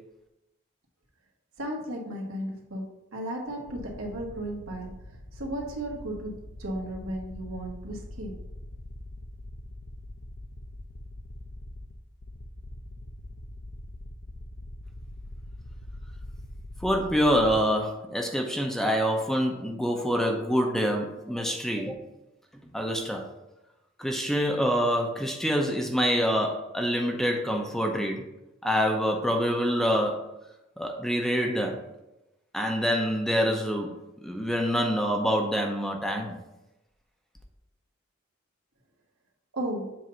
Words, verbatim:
Sounds like my kind of book. I'll add that to the ever growing pile. So, what's your go to genre when you want to escape? For pure uh, escaptions, I often go for a good uh, mystery. Augusta. Christi- uh, Christians is my uh, unlimited comfort read. I have uh, probably uh, uh, reread, uh, and then there is uh, we're none about them uh, time. Oh,